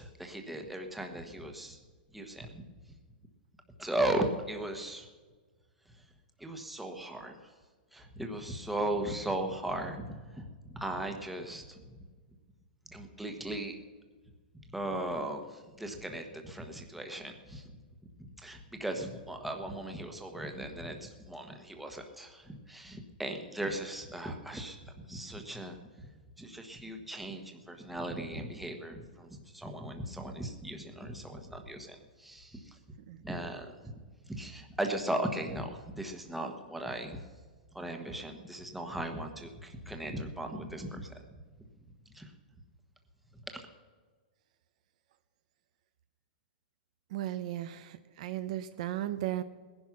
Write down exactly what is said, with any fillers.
that he did every time that he was using. So it was, it was so hard. It was so, so hard. I just completely uh, disconnected from the situation. Because at one moment he was over, and then the next moment he wasn't. And there's this, uh, a, such a such a huge change in personality and behavior from someone when someone is using or someone's not using. And I just thought, okay, no, this is not what I what I envisioned. This is not how I want to connect or bond with this person. Well, yeah, I understand that